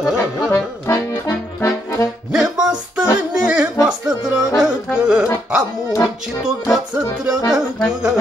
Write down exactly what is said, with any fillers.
Nevastă, nevastă dragă, am muncit o viață întreagă.